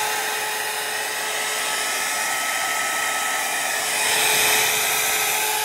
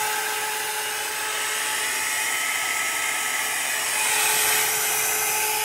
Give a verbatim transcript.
(no speech)